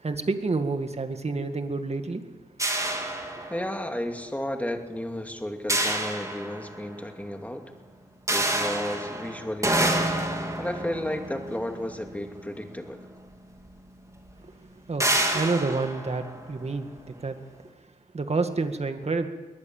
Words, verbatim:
And speaking of movies, have you seen anything good lately? Yeah, I saw that new historical drama everyone's been talking about. It was visually stunning, but I felt like the plot was a bit predictable. Oh, I know the one that you mean. The, co- the costumes were incredible.